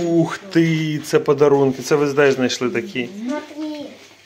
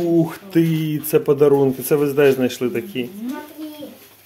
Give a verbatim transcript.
Ух ти, це подарунки. Це ви де знайшли такі?